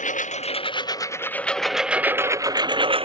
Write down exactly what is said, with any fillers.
(no speech)